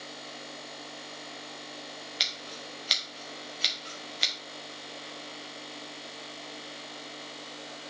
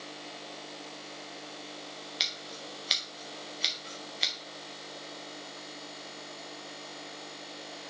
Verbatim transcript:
(no speech)